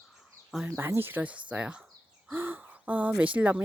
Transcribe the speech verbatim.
어, 많이 길어졌어요. 어, 매실나무